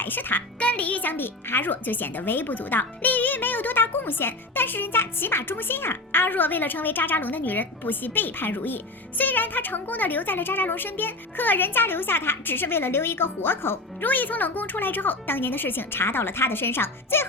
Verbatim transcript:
还是他。跟李玉相比，阿若就显得微不足道。李玉没有多大贡献，但是人家起码忠心啊。阿若为了成为渣渣龙的女人，不惜背叛如意。虽然她成功的留在了渣渣龙身边，可人家留下她只是为了留一个活口。如意从冷宫出来之后，当年的事情查到了她的身上，最后